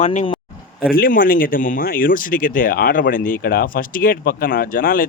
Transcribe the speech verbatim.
Morning early morning అయితే మామ యూనివర్సిటీకి అయితే ఆర్డర్ పడింది. ఇక్కడ ఫస్ట్ గేట్ పక్కన జనాలు